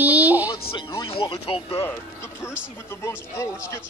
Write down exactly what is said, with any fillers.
Call it, say who you want to call back. The person with the most votes gets